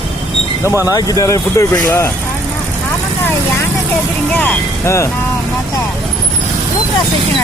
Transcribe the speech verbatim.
நம்ம நாய்க்கு நிறைய ஃபுட்டு வைப்பீங்களா? ஆமாங்க. யானை கேட்குறீங்க? ஆ